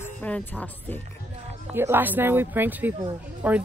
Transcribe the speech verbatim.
Fantastic. Yeah, last night we pranked people. Or